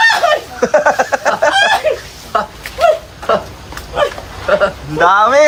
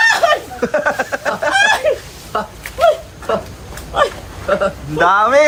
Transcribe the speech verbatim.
Dami.